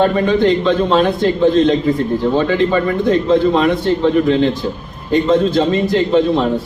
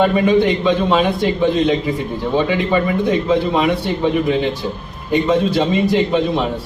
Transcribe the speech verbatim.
Department હોય તો એક બાજુ માણસ છે, એક બાજુ ઇલેક્ટ્રિસિટી છે. વોટર ડિપાર્ટમેન્ટ હોય તો એક બાજુ માણસ છે, એક બાજુ ડ્રેનેજ છે, એક બાજુ જમીન છે, એક બાજુ માણસ.